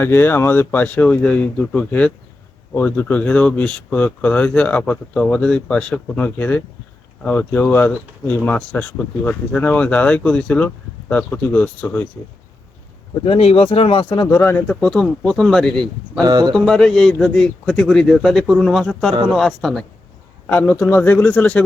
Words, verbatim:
আগে আমাদের পাশে ওই যে দুটো ক্ষেত, ওই দুটো ঘেরেও বিষ প্রয়োগ করা হয়েছে। আপাতত আমাদের এই পাশে কোনো ঘেরে কেউ আর এই মাছ চাষ করতে পারতেছে না, এবং যারাই করেছিল তারা ক্ষতিগ্রস্ত হয়েছে। মানে এই বছরের মাছ না ধরা নেই তো প্রথম প্রথমবারই মানে প্রথমবারে এই যদি ক্ষতি করে দেয় তাহলে পুরনো মাছের তো আর কোনো আস্থা নাই, আর নতুন মাছ যেগুলো ছিল সেগুলো